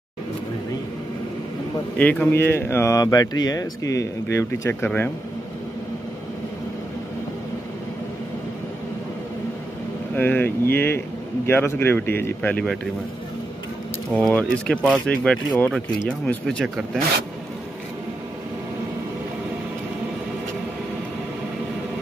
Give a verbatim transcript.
एक हम ये बैटरी है, इसकी ग्रेविटी चेक कर रहे हैं हम। ये ग्यारह सौ ग्रेविटी है जी पहली बैटरी में, और इसके पास एक बैटरी और रखी हुई है, हम इस पर चेक करते हैं।